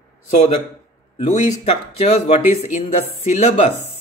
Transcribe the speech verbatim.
So the Lewis structures what is in the syllabus